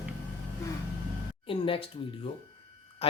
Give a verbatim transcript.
In next video,